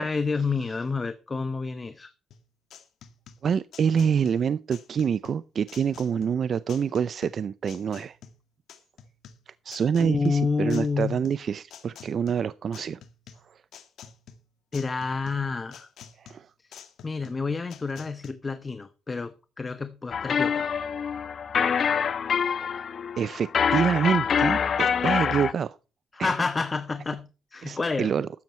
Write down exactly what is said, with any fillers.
Ay, Dios mío, vamos a ver cómo viene eso. ¿Cuál es el elemento químico que tiene como número atómico el setenta y nueve? Suena difícil, uh, pero no está tan difícil porque es uno de los conocidos. Será... Mira, me voy a aventurar a decir platino, pero creo que puedo estar equivocado. Efectivamente, estás equivocado. Es ¿Cuál es? El oro.